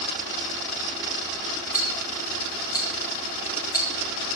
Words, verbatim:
(no speech)